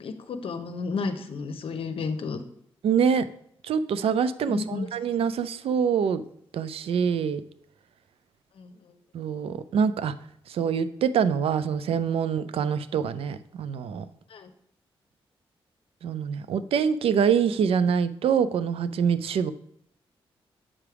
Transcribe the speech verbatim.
行くことはあんまないですもんね、そういうイベント。ね、ちょっと探してもそんうん。なになさそうだし、うんうんそう、なんか、あ、そう言ってたのは、その専門家の人がね、あの、はい。そのね、お天気がいい日じゃないと、この蜂蜜酒